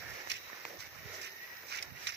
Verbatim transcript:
(no speech)